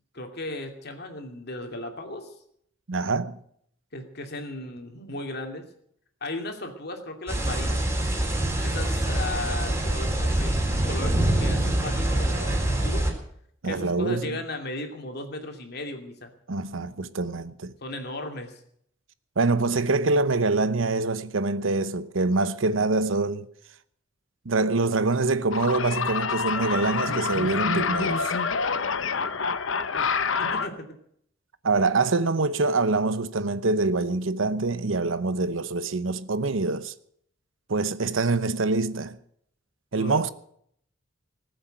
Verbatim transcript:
Creo que se llaman de los Galápagos, Ajá. que, que son muy grandes. Hay unas tortugas, creo que las marinas, esas ah, de color, de colores como que azul marino, café oscuro, que Las esas cosas laúdes. llegan a medir como dos metros y medio, Misa. Ajá, justamente. Son enormes. Bueno, pues se cree que la megalania es básicamente eso, que más que nada son dra- los dragones de Komodo básicamente son megalanias que se volvieron pigmeos. Ah. Ahora, hace no mucho hablamos justamente del Valle Inquietante y hablamos de los vecinos homínidos. Pues están en esta lista. El monstruo,